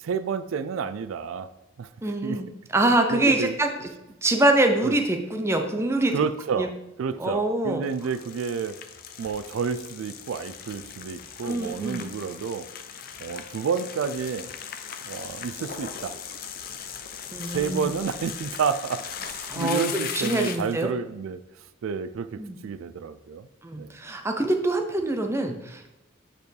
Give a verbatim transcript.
세 번째는 아니다. 그게 음. 아 그게 그게 이제 이제 딱 집안의 룰이 그렇 됐군요. 국룰이 됐군요. 그렇죠. 그렇죠. 근데 어. 인제 그게 뭐 저일 수도 있고 와이프일 수도 있고 뭐 어느 음음. 누구라도 어 두 번까지 어 있을 수 있다. 세 번은 음. 아니다. 어 이거 이렇게 되면 잘 조심해야겠는데요. 들어 네. 네 그렇게 음. 구축이 되더라고요. 음. 네. 아 근데 또 한편으로는